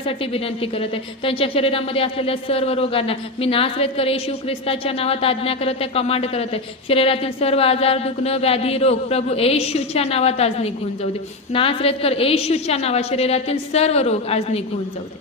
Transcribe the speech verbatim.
साठी विनंती करत आहे. त्यांच्या शरीरामध्ये असलेल्या सर्व रोगांना मी नासरेत येशू ख्रिस्ताच्या नावात आज्ञा करत आहे, कमांड करत आहे. शरीरातील सर्व आजार, दुखणं, व्याधी, रोग प्रभू येशूच्या नावात आज निघून जाऊ दे. नासरेत येशूच्या नावात शरीरातील सर्व रोग आज निघून जाऊ दे.